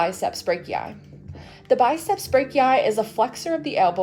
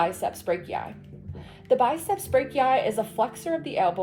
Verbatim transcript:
biceps brachii. The biceps brachii is a flexor of the elbow